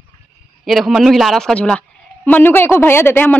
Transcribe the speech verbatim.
ये देखो मन्नू हिला रहा उसका झूला। मन्नू को एक भैया देते हैं।